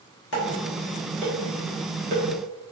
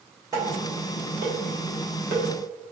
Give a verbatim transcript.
(no speech)